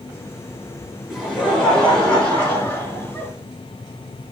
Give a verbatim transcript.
(no speech)